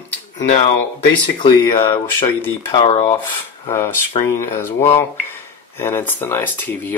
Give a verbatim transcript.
now basically uh, we'll show you the power off uh, screen as well, and it's the nice T V